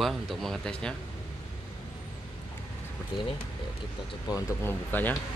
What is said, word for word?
untuk mengetesnya seperti ini. Ya, kita coba untuk membukanya.